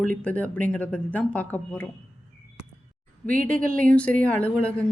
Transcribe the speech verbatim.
ஒழிப்பது அப்படிங்கிறத பற்றி தான் பார்க்க போகிறோம். வீடுகள்லையும் சரி, அலுவலகங்கள்